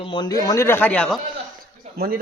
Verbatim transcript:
মন্দিৰ মন্দিৰ দেখাই দিয়া আকৌ মন্দিৰ